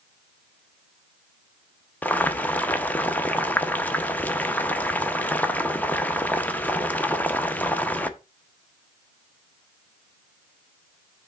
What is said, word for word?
(no speech)